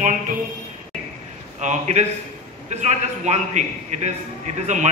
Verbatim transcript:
want to uh, it is it's not just one thing, it is it is a